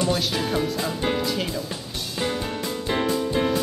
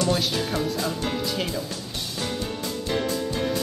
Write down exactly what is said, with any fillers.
moisture comes out of the potato.